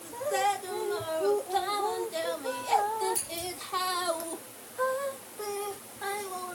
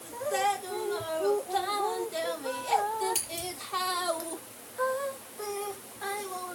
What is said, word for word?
That tomorrow come and tell me if this is how